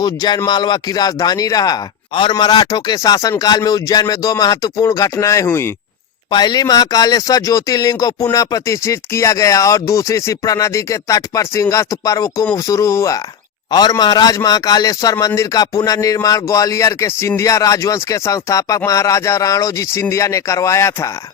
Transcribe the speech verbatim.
उज्जैन मालवा की राजधानी रहा और मराठों के शासनकाल में उज्जैन में दो महत्वपूर्ण घटनाएं हुई। पहली, महाकालेश्वर ज्योतिर्लिंग को पुनः प्रतिष्ठित किया गया और दूसरी, शिप्रा नदी के तट पर सिंहस्थ पर्व कुंभ शुरू हुआ और महाराज महाकालेश्वर मंदिर का पुनर्निर्माण ग्वालियर के सिंधिया राजवंश के संस्थापक महाराजा राणोजी सिंधिया ने करवाया था।